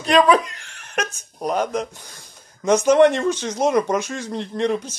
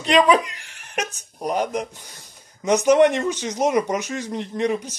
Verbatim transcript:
Ладно. На основании вышеизложенного прошу изменить меру пресечения.